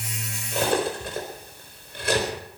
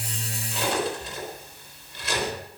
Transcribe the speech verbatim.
(no speech)